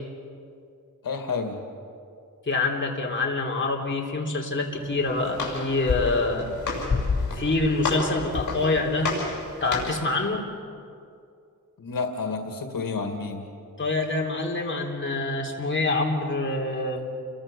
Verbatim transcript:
اي حاجة. في عندك يا معلم عربي، في مسلسلات كتيرة بقى. في في المسلسل بتاع طايع ده، بتاع تسمع عنه؟ لا لا، قصته ايه وعن مين؟ طايع ده يا معلم عن اسمه ايه، عمرو